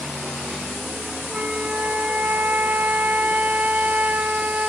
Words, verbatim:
(no speech)